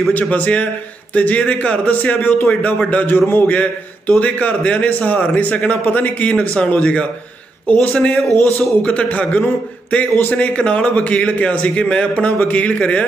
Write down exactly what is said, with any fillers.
ਵਿੱਚ ਫਸਿਆ ਤੇ ਜੇ ਇਹਦੇ ਘਰ ਦੱਸਿਆ ਵੀ ਉਹ ਤੋਂ ਐਡਾ ਵੱਡਾ ਜੁਰਮ ਹੋ ਗਿਆ ਤੇ ਉਹਦੇ ਘਰਦਿਆਂ ਨੇ ਸਹਾਰ ਨਹੀਂ ਸਕਣਾ, ਪਤਾ ਨਹੀਂ ਕੀ ਨੁਕਸਾਨ ਹੋ ਜਾਏਗਾ। उसने उस उकत ठग नूं ते उसने एक नाल वकील कहा सी कि मैं अपना वकील करिया